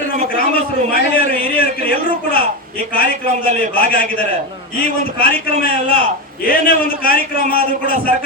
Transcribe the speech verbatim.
ನಮ್ಮ ಗ್ರಾಮಸ್ಥರು, ಮಹಿಳೆಯರು, ಹಿರಿಯರು ಎಲ್ಲರೂ ಕೂಡ ಈ ಕಾರ್ಯಕ್ರಮದಲ್ಲಿ ಭಾಗಿಯಾಗಿದ್ದಾರೆ. ಈ ಒಂದು ಕಾರ್ಯಕ್ರಮ ಎಲ್ಲ ಏನೇ ಒಂದು ಕಾರ್ಯಕ್ರಮ ಆದ್ರೂ ಕೂಡ ಸರ್ಕಾರ